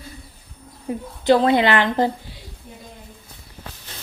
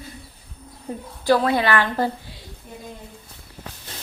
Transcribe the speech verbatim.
จงไว้ให้หลานเพิ่น